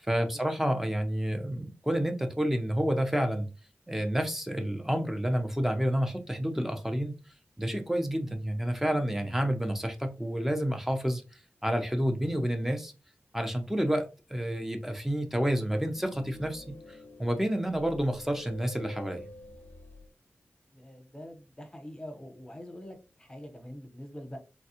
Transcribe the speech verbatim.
فبصراحة يعني كون إن أنت تقول لي إن هو ده فعلًا آآ نفس الأمر اللي أنا المفروض أعمله، إن أنا أحُط حدود للآخرين، ده شيء كويس جدًا. يعني أنا فعلًا يعني هاعمل بنصيحتك، ولازم أحافظ على الحدود بيني وبين الناس، علشان طول الوقت آآ يبقى في توازن ما بين ثقتي في نفسي، وما بين إن أنا برضه ما أخسرش الناس اللي حواليّا. آآ ده ده حقيقة و وعايز أقول لك حاجة كمان بالنسبة لده.